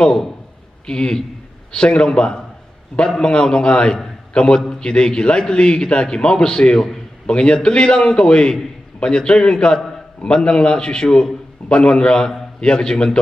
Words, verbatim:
ki sengrong ba bat mangaw nong ay kamot kiday ki lightly kita ki maubersew banginya telilang kaway banya training kat bandang la susu banwanra yak jimento